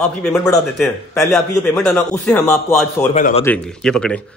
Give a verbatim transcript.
आपकी पेमेंट बढ़ा देते हैं। पहले आपकी जो पेमेंट है ना उससे हम आपको आज सौ रुपए ज्यादा देंगे। ये पकड़े।